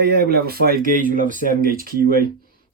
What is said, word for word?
Yeah, we'll have a five gauge, we'll have a seven gauge keyway.